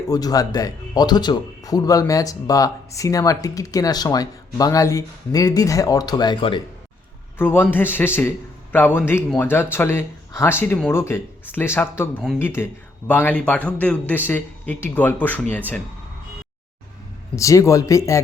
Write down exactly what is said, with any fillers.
অজুহাত দেয়। অথচ ফুটবল ম্যাচ বা সিনেমার টিকিট কেনার সময় বাঙালি নির্দ্বিধায় অর্থ ব্যয় করে। প্রবন্ধের শেষে প্রাবন্ধিক মজার ছলে হাসির মোড়কে শ্লেষাত্মক ভঙ্গিতে বাঙালি পাঠকদের উদ্দেশ্যে একটি গল্প শুনিয়েছেন, যে গল্পে এক